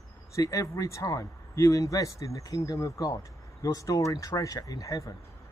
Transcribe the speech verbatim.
See, every time you invest in the kingdom of God, you're storing treasure in heaven.